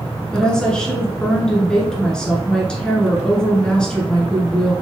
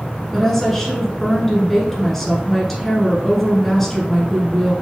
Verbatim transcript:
But as I should have burned and baked myself, my terror overmastered my goodwill.